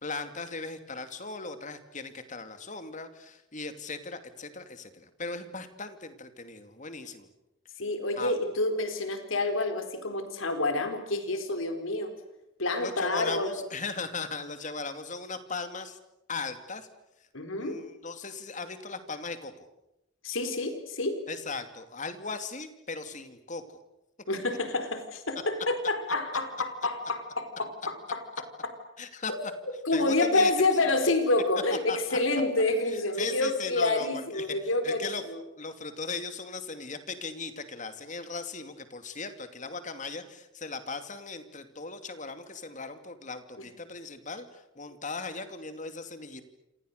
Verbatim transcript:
Plantas deben estar al sol, otras tienen que estar a la sombra, y etcétera, etcétera, etcétera. Pero es bastante entretenido, buenísimo. Sí, oye, Ah, y tú mencionaste algo, algo así como chaguaramo. ¿Qué es eso, Dios mío? los Planta, chaguaramos, árbol. los chaguaramos son unas palmas altas. Ujú. Mm, No sé si has visto las palmas de coco. Sí, sí, sí. Exacto, algo así, pero sin coco. ¿Te Como gusta? bien Tiene parecía, que... pero sin coco. Excelente descripción. Sí, Me sí, quedó sí, no, no, clarísimo, me porque quedó es que los, clarísimo. los frutos de ellos son unas semillas pequeñitas que las hacen en racimo, que por cierto, aquí las guacamayas se la pasan entre todos los chaguaramos que sembraron por la autopista principal, montadas allá comiendo esas semillitas.